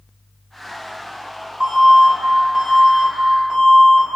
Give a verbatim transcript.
(no speech)